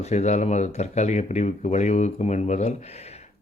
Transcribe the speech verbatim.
செய்தாலும் அது தற்காலிக பிரிவுக்கு வழிவகுக்கும் என்பதால்